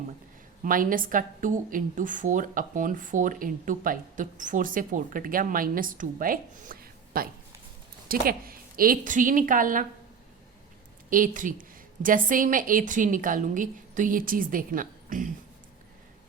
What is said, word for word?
Minus का two into four upon four into pi, तो four से फोर कट गया, माइनस टू बाय पाई। ठीक है, ए थ्री निकालना, ए थ्री जैसे ही मैं ए थ्री निकालूंगी तो ये चीज़ देखना,